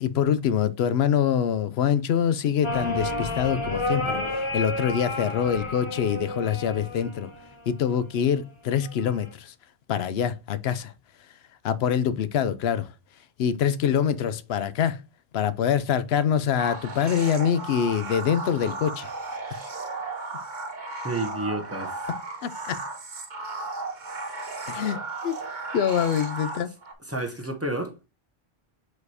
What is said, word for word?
Y por último, tu hermano Juancho sigue tan despistado como siempre. El otro día cerró el coche y dejó las llaves dentro y tuvo que ir tres kilómetros para allá, a casa, a por el duplicado, claro. Y tres kilómetros para acá, para poder sacarnos a tu padre y a mí que de dentro del coche. ¡Qué idiotas! No mames, neta. ¿Sabes qué es lo peor?